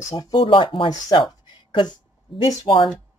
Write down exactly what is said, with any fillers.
I feel like myself, because this one